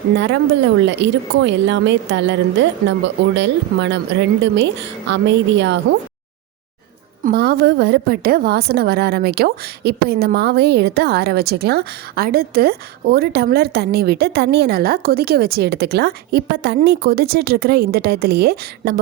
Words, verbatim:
நரம்பில் உள்ள இறுக்கம் எல்லாமே தளர்ந்து நம்ம உடல் மனம் ரெண்டுமே அமைதியாகும். மாவு வறுப்பட்டு வாசனை வர ஆரம்பிக்கும். இப்போ இந்த மாவையும் எடுத்து ஆற வச்சுக்கலாம். அடுத்து ஒரு டம்ளர் தண்ணி விட்டு தண்ணியை நல்லா கொதிக்க வச்சு எடுத்துக்கலாம். இப்போ தண்ணி கொதிச்சிட்ருக்கிற இந்த டயத்துலேயே நம்ம